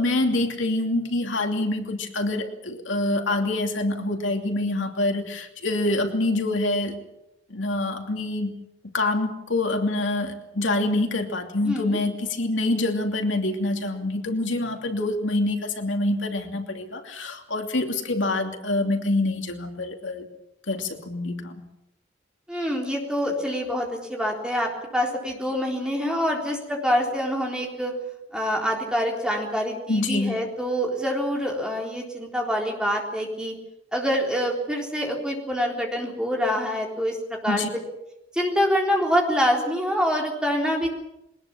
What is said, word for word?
मैं देख रही हूँ कि हाल ही में कुछ अगर अ, आगे ऐसा न होता है कि मैं यहाँ पर अ, अपनी जो है अ, अपनी काम को अपना जारी नहीं कर पाती हूँ, तो हुँ। मैं किसी नई जगह पर मैं देखना चाहूँगी, तो मुझे वहाँ पर दो महीने का समय वहीं पर रहना पड़ेगा और फिर उसके बाद अ, मैं कहीं नई जगह पर अ, कर सकूँगी काम। हुँ, ये तो चलिए बहुत अच्छी बात है। आपके पास अभी दो महीने हैं और जिस प्रकार से उन्होंने एक अ, आधिकारिक जानकारी दी भी जी। है, तो ज़रूर अ, ये चिंता वाली बात है कि अगर अ, फिर से कोई पुनर्गठन हो रहा है, तो इस प्रकार जी। से चिंता करना बहुत लाज़मी है और करना भी